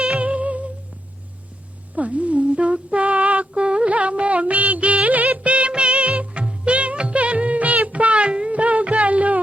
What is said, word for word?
పండుటా కులము మిగిలితిమి ఇంకెన్ని పండుగలు